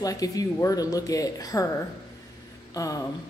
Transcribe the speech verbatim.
Like if you were to look at her, um,